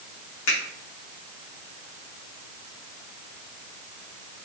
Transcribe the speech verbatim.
(no speech)